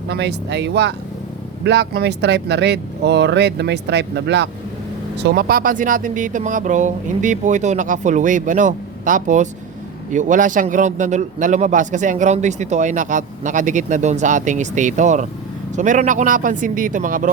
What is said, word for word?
na may ay wa, black na may stripe na red o red na may stripe na black. So mapapansin natin dito mga bro, hindi po ito naka full wave ano. Tapos y- wala siyang ground na, na lumabas kasi ang ground base nito ay naka, nakadikit na doon sa ating stator. So meron ako napansin dito mga bro.